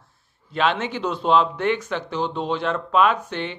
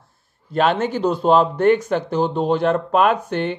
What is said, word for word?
यानी कि दोस्तों आप देख सकते हो दो हज़ार पाँच से